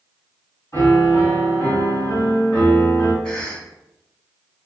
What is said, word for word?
(no speech)